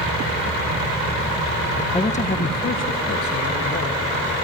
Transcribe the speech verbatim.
I went to heaven first, of course.